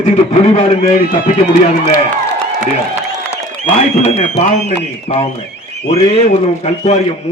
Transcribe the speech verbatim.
புலிவாடுங்க, நீ தப்பிக்க முடியாதுங்க. வாய்ப்பு இல்லைங்க, பாவங்க, நீ பாவங்க. ஒரே ஒரு கல்குவாரியம்